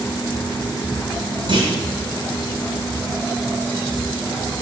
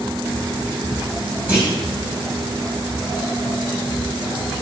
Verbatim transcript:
(no speech)